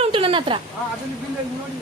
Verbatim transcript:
ಉಂಟು ನನ್ನ ಹತ್ರ.